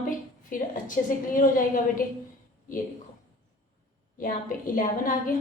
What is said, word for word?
पे फिर अच्छे से क्लियर हो जाएगा बेटे। ये देखो यहाँ पे इलेवन आ गया।